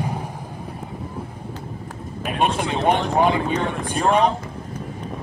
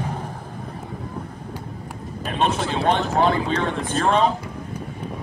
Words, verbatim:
It looks like it was Roddy Weir in the zero.